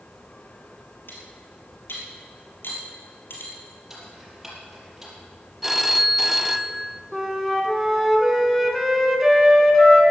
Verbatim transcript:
(no speech)